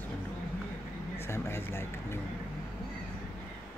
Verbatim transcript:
window, same as like new.